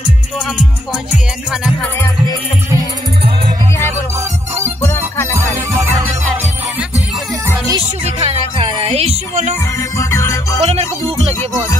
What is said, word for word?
तो हम पहुंच गए हैं खाना खाने। आप देख सकते हैं दीदी है बोलो बोलो हम खाना खा रहे हैं ना। इशू भी खाना खा रहा है। इशू बोलो बोलो मेरे को भूख लगी है बहुत।